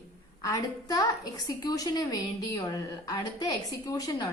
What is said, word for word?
അടുത്ത എക്സിക്യൂഷന് വേണ്ടിയുള്ള അടുത്ത എക്സിക്യൂഷൻ